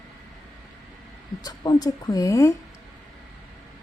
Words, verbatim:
첫 번째 코에